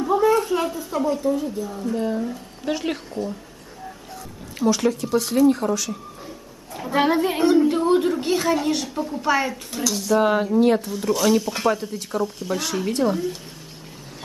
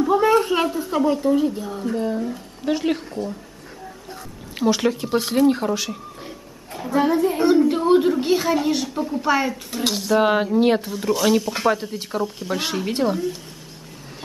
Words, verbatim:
Помнишь, я это с тобой тоже делала. Да, даже легко. Может, легкий пластилин нехороший? Да, наверное, у других они же покупают в России. Да, нет, они покупают вот эти коробки большие, видела?